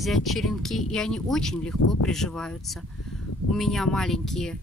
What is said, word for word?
взять черенки, и они очень легко приживаются. У меня маленькие